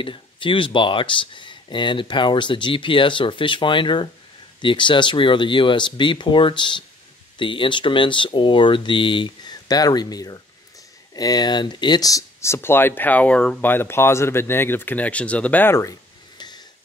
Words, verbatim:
fuse box, and it powers the G P S or fish finder, the accessory or the U S B ports, the instruments or the battery meter. And it's supplied power by the positive and negative connections of the battery.